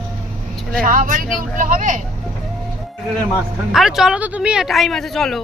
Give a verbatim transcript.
শাহবাড়ি দিয়ে উঠলে হবে? আরে চলো তো তুমি, টাইম আছে, চলো।